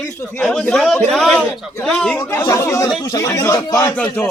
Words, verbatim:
Cristo, sí, I was not. English has been the falta.